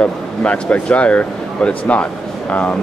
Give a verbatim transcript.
Max Bike Gyre, but it's not. Um,